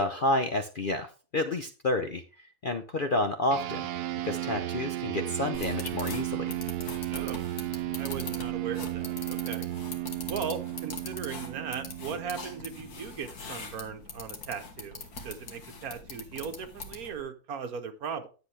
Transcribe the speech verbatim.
a high S P F, at least thirty, and put it on often, because tattoos can get sun damage more easily. Oh, I was not aware of that. Okay. Well, considering that, what happens if you do get sunburned on a tattoo? Does it make the tattoo heal differently or cause other problems?